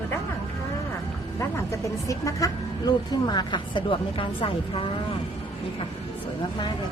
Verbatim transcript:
ด้านหลังค่ะด้านหลังจะเป็นซิปนะคะรูปขึ้นมาค่ะสะดวกในการใส่ค่ะนี่ค่ะสวยมากๆเลย